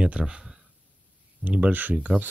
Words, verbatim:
метров. Небольшие капсулы.